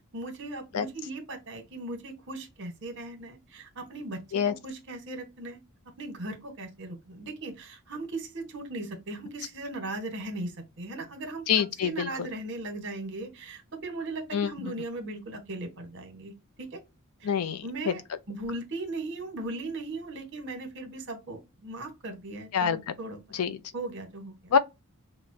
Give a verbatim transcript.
मुझे अब मुझे दैट्स ये पता है कि मुझे खुश कैसे रहना है, अपने बच्चे को यस, खुश कैसे रखना है, अपने घर को कैसे रखना है। देखिए, हम किसी से छूट नहीं सकते, हम किसी से नाराज़ रह नहीं सकते, है ना? अगर हम जी, जी, सबसे नाराज़ बिल्कुल। रहने लग जाएँगे, तो फिर मुझे लगता है कि हुँ, हम हुँ, हुँ। दुनिया में बिल्कुल अकेले पड़ जाएँगे, ठीक है? नहीं, मैं बिल्कुल, बिल्कुल, भूलती नहीं हूँ, भूली नहीं हूँ, लेकिन मैंने फिर भी सबको माफ़ कर दिया है, प्यार चलो कर छोड़ो भाई, जी, जी। हो गया जो हो गया।